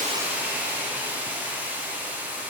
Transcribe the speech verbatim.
(no speech)